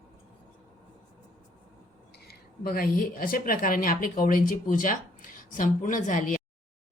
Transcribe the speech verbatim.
बघा, ही अशा प्रकाराने आपली कवळ्यांची पूजा संपूर्ण झाली.